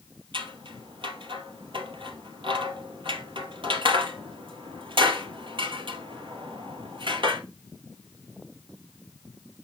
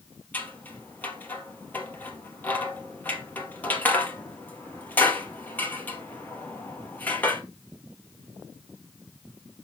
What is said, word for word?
(no speech)